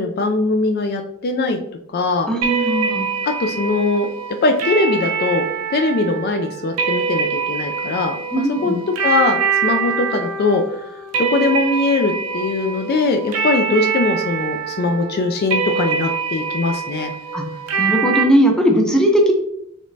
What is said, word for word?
番組がやってないとあか、あ。あとその、やっぱりテレビだと、テレビの前に座って見てなきゃいけないから、うパソコンん。とかスマホとかだと、どこでも見えるっていうので、やっぱりどうしてもそのスマホ中心とかになっていきますね。あ、なるほどね。やっぱり物理的